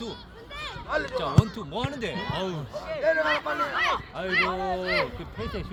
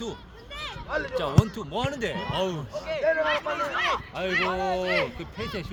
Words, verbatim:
투. 자 원투 뭐 하는데? 아우. 아이고 그 페이스